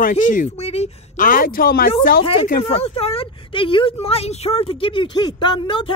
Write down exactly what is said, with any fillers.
confront teeth, you. Sweetie. You, I told myself to confront. Then use my insurance to give you teeth. The military.